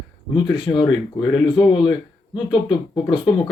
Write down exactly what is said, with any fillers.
внутрішнього ринку і реалізовували, ну тобто, по-простому